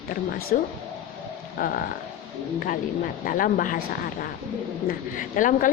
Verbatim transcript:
termasuk uh, kalimat dalam bahasa Arab. Nah, dalam kalimat